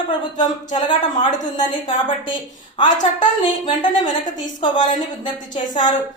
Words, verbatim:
ప్రభుత్వం చెలగాట మాడుతుందని కాబట్టి ఆ చట్టాన్ని వెంటనే వెనక్కి తీసుకోవాలని విజ్ఞప్తి చేశారు.